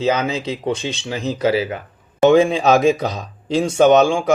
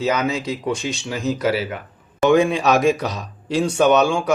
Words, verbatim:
आने की कोशिश नहीं करेगा। कौवे ने आगे कहा, इन सवालों का